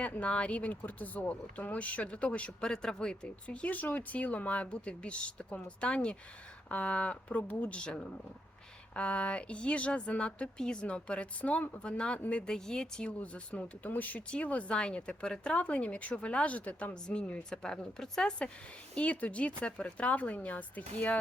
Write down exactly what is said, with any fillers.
на рівень кортизолу, тому що для того, щоб перетравити цю їжу, тіло має бути в більш такому стані а, пробудженому. Їжа занадто пізно перед сном, вона не дає тілу заснути, тому що тіло зайняте перетравленням, якщо ви ляжете, там змінюються певні процеси, і тоді це перетравлення стає